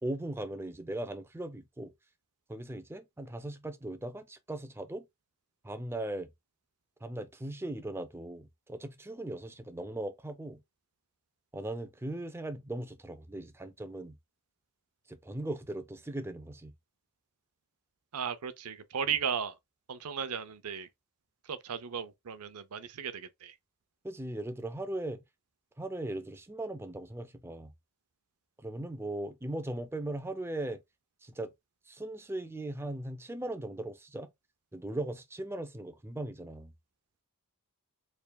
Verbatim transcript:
오 분 가면은 이제 내가 가는 클럽이 있고 거기서 이제 한 다섯 시까지 놀다가 집 가서 자도 다음날 다음날 두 시에 일어나도 어차피 출근이 여섯 시니까 넉넉하고 아, 나는 그 생활이 너무 좋더라고. 근데 이제 단점은 이제 번 거 그대로 또 쓰게 되는 거지. 아, 그렇지. 그 음. 벌이가 엄청나지 않은데 클럽 자주 가고 그러면은 많이 쓰게 되겠네. 그지? 예를 들어 하루에 하루에 예를 들어 십만 원 번다고 생각해봐. 그러면은 뭐 이모 저모 빼면 하루에 진짜 순수익이 한 한 칠만 원 정도라고 쓰자. 근데 놀러 가서 칠만 원 쓰는 거 금방이잖아.